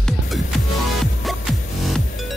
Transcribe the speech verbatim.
(no speech)